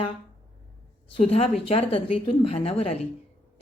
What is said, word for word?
सुधा विचारतंद्रीतून भानावर आली.